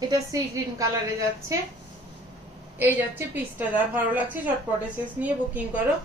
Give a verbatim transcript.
এটা sea green কালারে যাচ্ছে, এই যাচ্ছে পিসটা। যার ভালো লাগছে ঝটপট এসএস নিয়ে বুকিং করো।